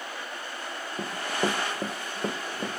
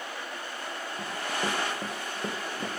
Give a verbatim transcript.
(no speech)